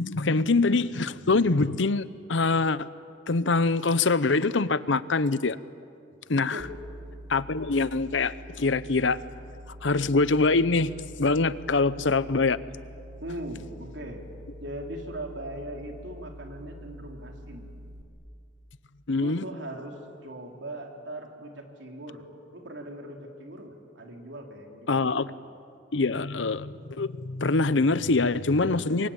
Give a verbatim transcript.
Oke, mungkin tadi lo nyebutin uh, tentang kalau Surabaya itu tempat makan gitu ya. Nah, apa nih yang kayak kira-kira harus gue cobain nih banget kalau ke Surabaya? Hmm, oke. Okay. Jadi Surabaya itu makanannya cenderung asin. Hmm. Lo harus coba tar rujak cingur. Lo pernah dengar rujak cingur? Ada yang jual kayak gitu. Uh, oke. Okay. Iya, uh, pernah dengar sih ya. Cuman maksudnya